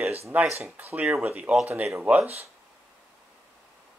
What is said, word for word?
It is nice and clear where the alternator was.